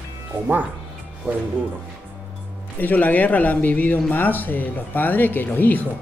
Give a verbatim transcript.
o más, fueron duros. Ellos la guerra la han vivido más eh, los padres que los hijos.